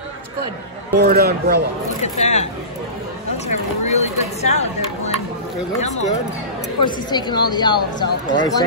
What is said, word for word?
It's good. Florida umbrella. Look at that. That's a really good salad there, Glenn. It looks Yummo. Good. Of course, he's taking all the olives out. Oh,